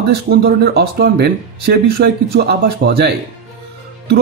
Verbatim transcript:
দেশ কোন ধরনের অস্ত্র আনবেন সে বিষয়ে কিছু আভাস পাওয়া যায়।